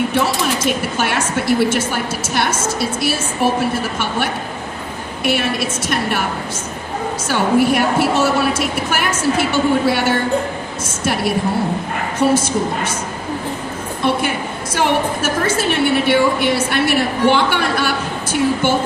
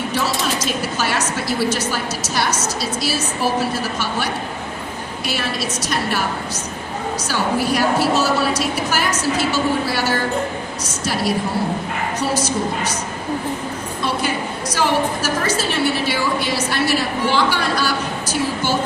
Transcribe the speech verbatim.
you don't want to take the class, but you would just like to test, it is open to the public, and it's ten dollars. So we have people that want to take the class and people who would rather study at home, homeschoolers. Okay, so the first thing I'm going to do is I'm going to walk on up to both